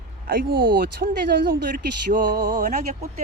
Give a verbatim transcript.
아이고 천대전송도 이렇게 시원하게 꽃대